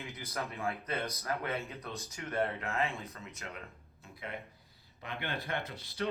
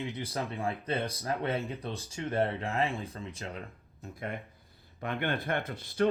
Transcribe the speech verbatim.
maybe do something like this, and that way I can get those two that are diagonally from each other, okay? But I'm going to have to still